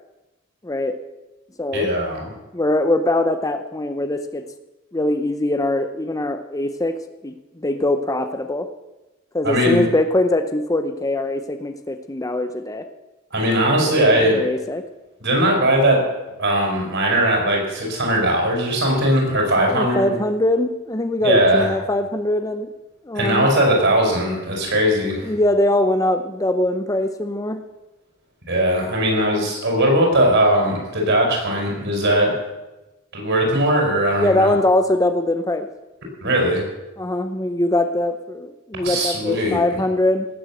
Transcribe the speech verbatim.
right? So yeah. we're we're about at that point where this gets really easy, and our even our A S I Cs, they go profitable. Because as I mean, soon as Bitcoin's at two forty K, our A S I C makes fifteen dollars a day. I mean, honestly, I A S I C. Didn't I buy that um, miner at like six hundred dollars or something, or five hundred dollars? five hundred dollars. I think we got yeah. it at five hundred dollars. And, um, and now it's at one thousand dollars. It's crazy. Yeah, they all went up double in price or more. Yeah, I mean, I was. Oh, what about the um the Dogecoin? Is that worth more? Or I don't yeah, that know. One's also doubled in price. Really? Uh huh. You got that for you got that for five hundred.